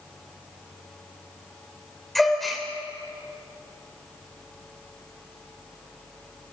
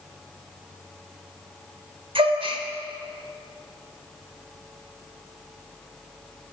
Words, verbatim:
(no speech)